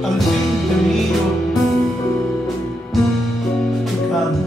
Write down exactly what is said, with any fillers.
al fin del mío.